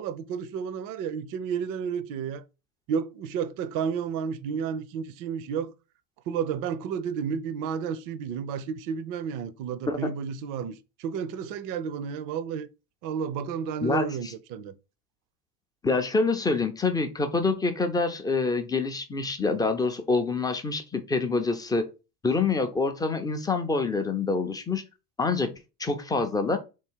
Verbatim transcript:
Bu konuşma bana var ya, ülkemi yeniden öğretiyor ya. Yok Uşak'ta kanyon varmış, dünyanın ikincisiymiş. Yok Kula'da. Ben Kula dedim mi bir maden suyu bilirim. Başka bir şey bilmem yani. Kula'da peri bacası varmış. Çok enteresan geldi bana ya. Vallahi Allah, bakalım daha neler öğreneceğim senden. Ya şöyle söyleyeyim. Tabii Kapadokya kadar e, gelişmiş, ya daha doğrusu olgunlaşmış bir peri bacası durumu yok. Ortamı insan boylarında oluşmuş. Ancak çok fazlalar.